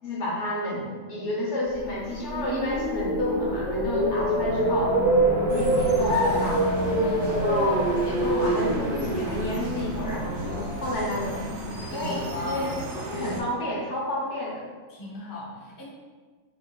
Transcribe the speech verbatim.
就是把它冷有有的时候是买鸡胸肉一般是冷冻的嘛，冷冻拿出来之后，可以解冻一下，然后解冻完了之后就是给它腌制一会儿，然后就放在那里，因为因为很方便，超方便的。挺好。哎，